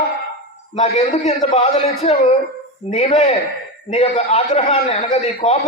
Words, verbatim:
నాకెందుకు ఇంత బాధలు ఇచ్చావు? నీవే నీ యొక్క ఆగ్రహాన్ని అనగా నీ కోపం